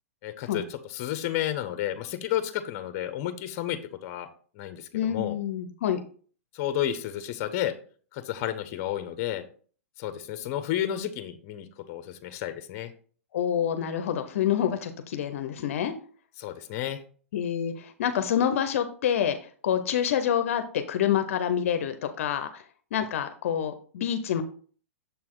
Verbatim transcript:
え、かつちょっと涼しめなので、ま、赤道近くなので、思いっきり寒いってことはないんですけうーども、ん、はい。ちょうどいい涼しさで、かつ晴れの日が多いので、そうですね、その冬の時期に見に行くことをお勧めしたいですね。おお、なるほど。冬の方がちょっと綺麗なんですね。そうですね。へえ、なんかその場所って、こう駐車場があって車から見れるとか、なんかこうビーチも